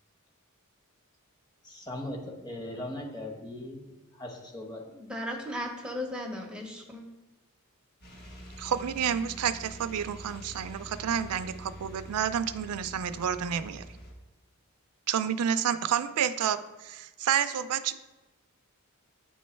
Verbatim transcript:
ساموئل تو اعلام نکردی؟ هستی صحبت. براتون عطار رو زدم عشق کن. خب میری امروز تک دفاع بیرون خانم ساینا، به خاطر همین دنگ کاپو بهت ندادم چون میدونستم ادواردو نمیاری، چون میدونستم خانم بهتاب سر صحبت